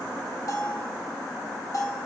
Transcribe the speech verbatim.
(no speech)